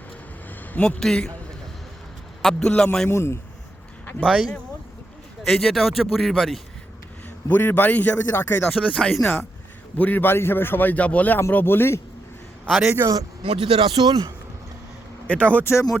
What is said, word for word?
মুফতি আবদুল্লাহ মাইমুন ভাই। এই যে এটা হচ্ছে বুড়ির বাড়ি, বুড়ির বাড়ি হিসাবে যে রাখাই আসলে চাই না, বুড়ির বাড়ি হিসাবে সবাই যা বলে আমরাও বলি। আর এই যে মসজিদে রাসুল, এটা হচ্ছে